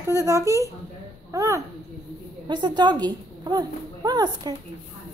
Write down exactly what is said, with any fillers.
To the doggy? Come on. Where's the doggy? Come on. Come on, Oscar.